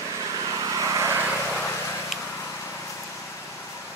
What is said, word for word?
(no speech)